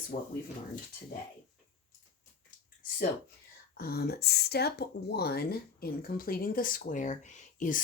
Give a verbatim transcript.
what we've learned today. So um, step one in completing the square is